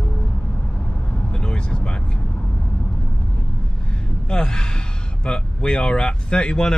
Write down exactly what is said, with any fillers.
The noise is back. Uh, but we are at thirty-one